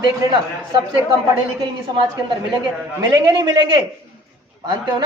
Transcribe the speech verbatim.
देख लेना, सबसे कम पढ़े लिखे हिंदी समाज के अंदर मिलेंगे, मिलेंगे नहीं मिलेंगे, मानते हो ना?